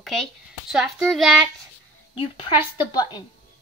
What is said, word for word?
Okay, so after that, you press the button.